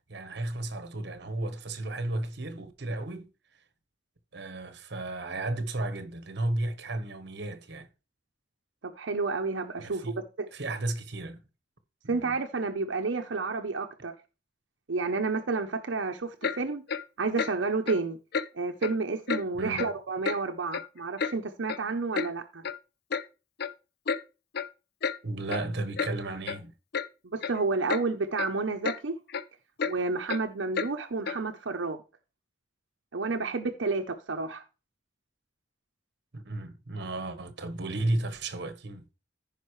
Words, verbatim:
يعني هيخلص على طول، يعني هو تفاصيله حلوة كتير وكتير قوي. آه، فهيعدي بسرعة جدا لأن هو بيحكي عن يوميات يعني. طب حلو قوي، هبقى يعني اشوفه في بس. في أحداث كتيرة. بس انت عارف انا بيبقى ليا في العربي اكتر. يعني انا مثلا فاكره شفت فيلم عايزه اشغله تاني. آه، فيلم اسمه رحله مم. أربعمية وأربعة، معرفش انت سمعت عنه ولا لا. لا، ده بيتكلم عن إيه؟ بص، هو الاول بتاع منى زكي ومحمد ممدوح ومحمد فراج، وانا بحب التلاتة بصراحه. مم. آه طب قولي لي، طب شوقتيني.